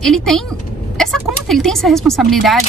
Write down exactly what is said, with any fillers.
ele tem essa conta, ele tem essa responsabilidade.